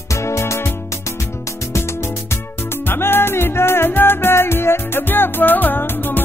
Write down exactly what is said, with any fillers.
Ameni da na be ye e be for